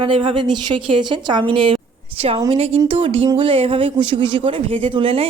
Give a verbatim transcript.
আপনারা এভাবে নিশ্চয়ই খেয়েছেন। চাউমিনে চাউমিনে কিন্তু ডিমগুলো এভাবে কুচি কুচি করে ভেজে তুলে নেয়।